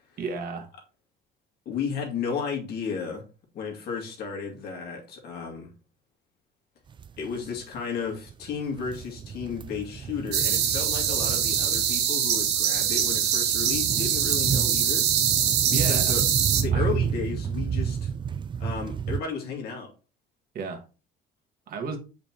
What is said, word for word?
Yeah. We had no idea when it first started that um, it was this kind of team versus team based shooter, and it felt like a lot of the other people who had grabbed it when it first released didn't really know either, because Yeah. the the I early days we just um, everybody was hanging out. Yeah. I was